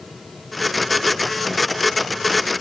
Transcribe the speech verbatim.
(no speech)